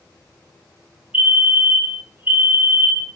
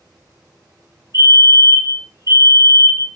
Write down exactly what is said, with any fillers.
(no speech)